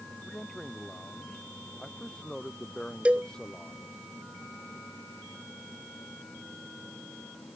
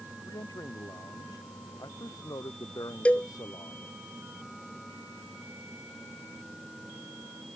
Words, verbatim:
Re-entering the lounge, I first noted the bearings of Ceylon.